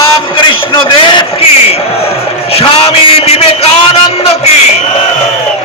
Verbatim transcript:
রামকৃষ্ণ দেব কি, স্বামী বিবেকানন্দ কি।